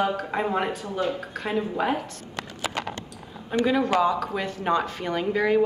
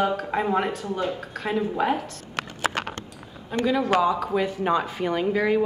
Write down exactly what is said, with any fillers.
Look, I want it to look kind of wet. I'm gonna rock with not feeling very